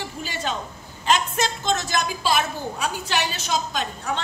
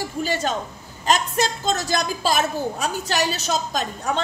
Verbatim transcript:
ভুলে যাও, অ্যাকসেপ্ট করো যে আমি পারবো, আমি চাইলে সব পারি। আমার